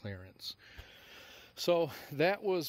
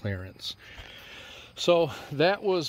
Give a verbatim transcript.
clearance. So that was